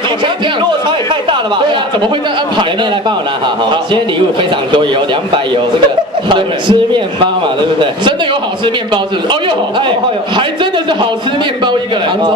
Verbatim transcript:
你产品落差也太大了吧？对啊，怎么会这样安排呢？来帮我拿好好，今天礼物非常多，有两百，有这个好吃面包嘛，对不对？真的有好吃面包是不是？哦哟，哎，还真的是好吃面包一个人。